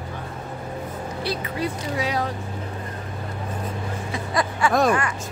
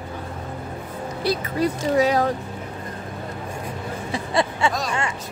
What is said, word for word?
He creeped around. Oh.